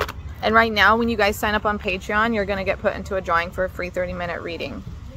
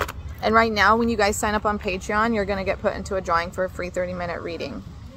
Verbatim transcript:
And right now, when you guys sign up on Patreon, you're going to get put into a drawing for a free thirty minute reading.